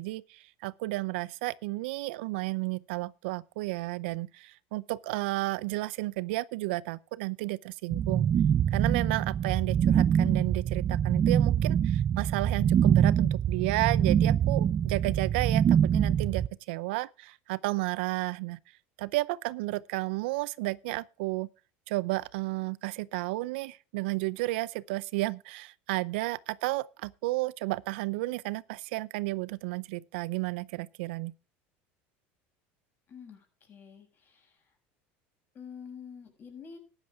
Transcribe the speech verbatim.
Jadi aku udah merasa ini lumayan menyita waktu aku ya, dan untuk, eee, jelasin ke dia aku juga takut nanti dia tersinggung. Karena memang apa yang dia curhatkan dan dia ceritakan itu ya mungkin masalah yang cukup berat untuk dia, jadi aku jaga-jaga ya takutnya nanti dia kecewa atau marah. Nah, tapi apakah menurut kamu sebaiknya aku coba, eee, kasih tahu nih dengan jujur ya situasi yang ada, atau aku coba tahan dulu nih karena kasihan kan dia butuh teman cerita, gimana kira-kira nih? Mmm, oke. Mmm, ini